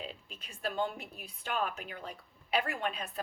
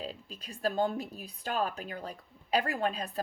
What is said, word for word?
because the moment you stop and you're like, everyone has something